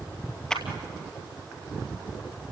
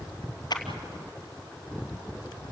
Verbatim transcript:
(no speech)